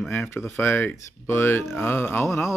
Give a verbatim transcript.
after the fact, but uh, all in all,